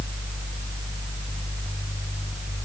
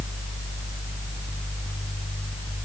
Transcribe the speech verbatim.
(no speech)